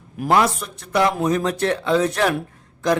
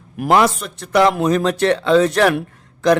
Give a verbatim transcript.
मास स्वच्छता मोहिमेचे आयोजन कर